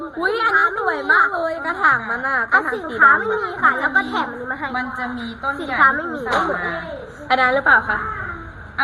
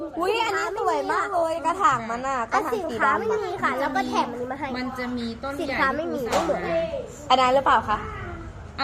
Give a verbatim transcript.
อุ้ยอันนี้สวยมากเลยกระถางมันอ่ะกระถางสีดำไม่มีค่ะแล้วก็แถมอันนี้มาให้มันจะมีต้นใหญ่สินค้าไม่มีไม่เหมือนอันนั้นหรือเปล่าคะ